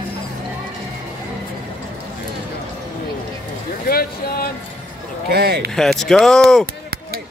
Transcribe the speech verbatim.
You're good, Sean. Okay. Let's go.